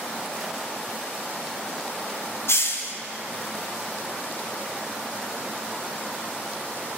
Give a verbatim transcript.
(no speech)